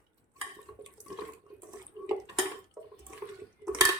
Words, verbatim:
(no speech)